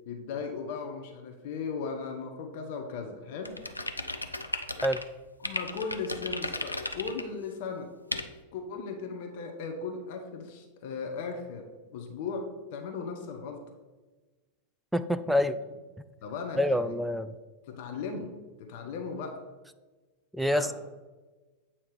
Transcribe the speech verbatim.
يتضايقوا بقى ومش عارف ايه وانا المفروض كذا وكذا. حلو حلو. هما كل سنة كل سنة كل ترم تا- كل اخر آه، اخر اسبوع تعملوا نفس الغلطة. ايوه طب انا ايوه والله يعني. تتعلموا تتعلموا بقى. يس.